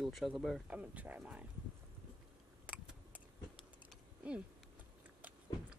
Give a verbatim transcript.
Little chocolate bar. I'm gonna try mine. Mmm.